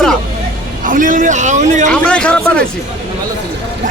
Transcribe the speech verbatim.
আমরাই খারাপ বানাইছি।